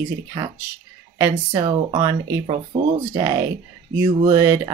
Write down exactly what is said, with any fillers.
easy to catch. And so on April Fool's Day, you would